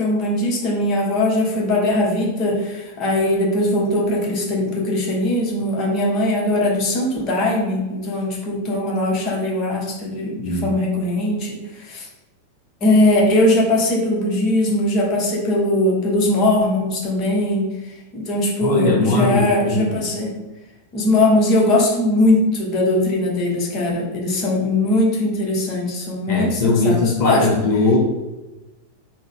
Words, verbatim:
Umbandista, minha avó já foi Bhagavita, aí depois voltou para o cristianismo. A minha mãe agora é do Santo Daime, então tipo, toma lá o chá de ayahuasca de, de forma recorrente. É, eu já passei pelo budismo, já passei pelo, pelos mormons também, então tipo, Olha, já, já passei. Os mormons, e eu gosto muito da doutrina deles, cara, eles são muito interessantes, são muito é, sensatos.